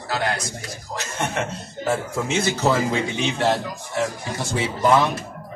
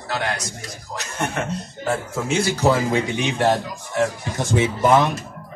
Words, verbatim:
Not as music porn. But for music porn, we believe that uh, because we bond